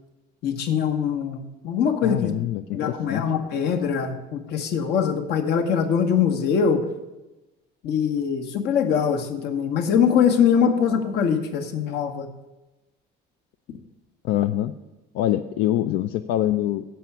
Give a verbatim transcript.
e tinha uma, alguma coisa que Caramba, que pegar com ela, interessante. uma pedra preciosa do pai dela, que era dono de um museu, e super legal, assim, também. Mas eu não conheço nenhuma pós-apocalíptica, assim, nova. Aham. Olha, eu, você falando